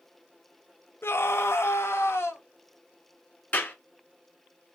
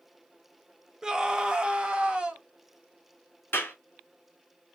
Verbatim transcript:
(no speech)